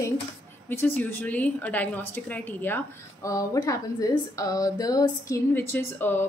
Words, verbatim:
thing, which is usually a diagnostic criteria, uh, what happens is uh, the skin which is uh,